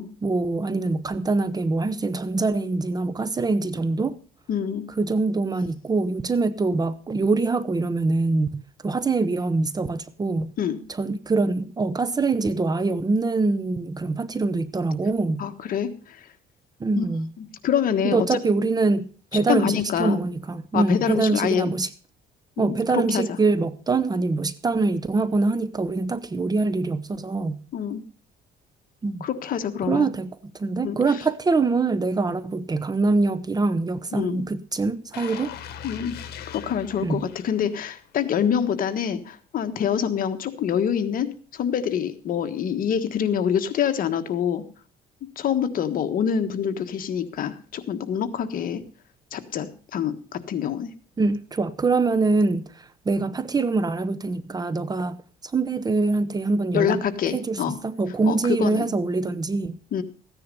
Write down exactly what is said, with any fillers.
뭐 아니면 뭐 간단하게 뭐 할 수 있는 전자레인지나 뭐 가스레인지 정도? 음, 그 정도만 있고 요즘에 또 막 요리하고 이러면은 그 화재 위험 있어가지고 음. 전 그런 어 가스레인지도 아예 없는 그런 파티룸도 있더라고. 아, 그래? 음. 음. 근데 그러면은 어차피 어차피 우리는 배달 식당 음식 시켜 가니까, 먹으니까 아, 음, 배달 배달 음식을 음식이나 아예 뭐 식, 어, 배달 그렇게 하자. 음식을 먹던 아니면 뭐 식당을 이동하거나 하니까 우리는 딱히 요리할 일이 없어서 음, 음, 그렇게 하자, 그러면. 그러면 될 것 같은데? 음, 그럼 파티룸을 내가 알아볼게. 강남역이랑 역삼 음, 그쯤 사이로? 음, 그렇게 하면 좋을 것 음. 같아. 근데 딱 열 명보다는 한 대여섯 명 조금 여유 있는 선배들이 뭐 이, 이 얘기 들으면 우리가 초대하지 않아도 처음부터 뭐 오는 분들도 계시니까 조금 넉넉하게 잡자, 방 같은 경우는. 응, 좋아. 그러면은 내가 파티룸을 알아볼 테니까 너가 선배들한테 한번 연락해 연락할게. 줄 수 어, 있어? 뭐 어, 공지를 그거는. 해서 올리던지. 음.